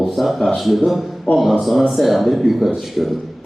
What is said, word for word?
olsa karşılıyordu. Ondan sonra selam verip yukarı çıkıyordu.